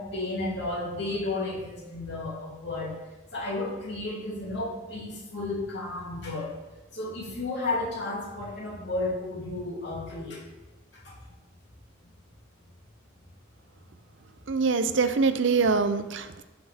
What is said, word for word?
pain and all, they don't exist in the world. So I would create this, you know, peaceful, calm world. So if you had a chance, what kind of world would you uh, create? Yes, definitely. Um,